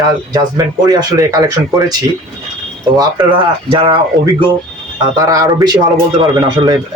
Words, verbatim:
Judgement করে আসলে collection করেছি। তো আপনারা যারা অভিজ্ঞ তারা আরো বেশি ভালো বলতে পারবেন আসলে